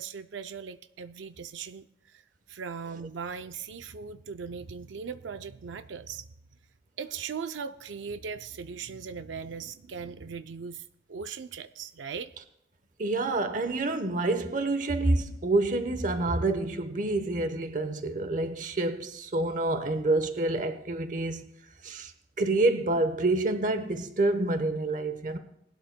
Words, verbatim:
Still pressure, like every decision from buying seafood to donating cleanup project matters. It shows how creative solutions and awareness can reduce ocean threats, right? Yeah, and you know, noise pollution is ocean is another issue we rarely consider. Like ships, sonar, industrial activities create vibration that disturb marine life. You know,